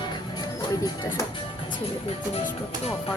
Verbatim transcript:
ওই দিকটা সব ছেলেদের জিনিসপত্র অফার